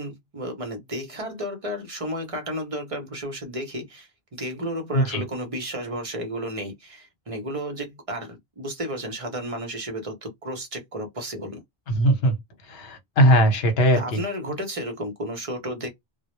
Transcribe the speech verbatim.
ম মানে দেখার দরকার, সময় কাটানোর দরকার বসে, বসে দেখি। কিন্তু এগুলোর উপর জি। আসলে কোনো বিশ্বাস ভরসা এগুলো নেই। মানে এগুলো যে আর বুঝতেই পারছেন সাধারণ মানুষ হিসেবে তথ্য ক্রস চেক করা পসিবল না। হ্যাঁ, সেটাই তা আরকি। আপনার ঘটেছে এরকম কোনো শো-টো দেখ